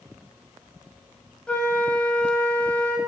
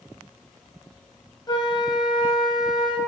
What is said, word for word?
(no speech)